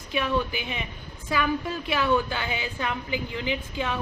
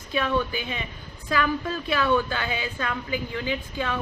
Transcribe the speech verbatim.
क्या होते हैं, सैंपल क्या होता है, सैम्पलिंग यूनिट्स क्या